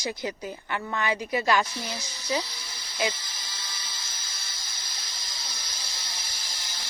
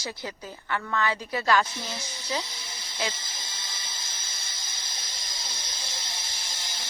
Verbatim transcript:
সে খেতে, আর মা এদিকে গাছ নিয়ে এসছে।